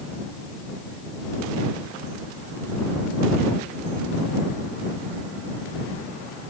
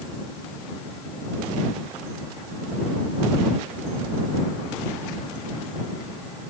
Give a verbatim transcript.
(no speech)